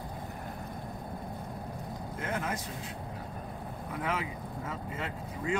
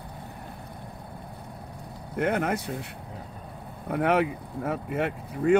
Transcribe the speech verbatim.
Yeah, nice fish. Yeah. Well, now, now, yeah, it's real.